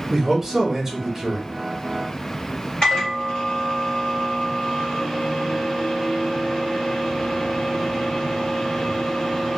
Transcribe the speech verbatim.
We hope so, answered the curate.